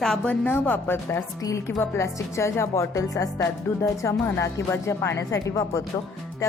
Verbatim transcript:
साबण न वापरता स्टील किंवा प्लास्टिकच्या ज्या बॉटल्स असतात दुधाच्या म्हणा किंवा ज्या पाण्यासाठी वापरतो त्या